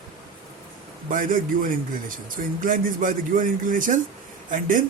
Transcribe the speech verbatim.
by the given inclination. So incline this by the given inclination and then